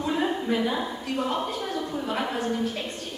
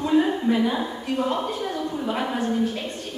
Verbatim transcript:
Coole Männer, die überhaupt nicht mehr so cool waren, weil sie nämlich ängstlich